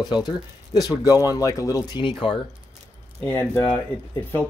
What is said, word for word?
filter. This would go on like a little teeny car, and uh, it, it filters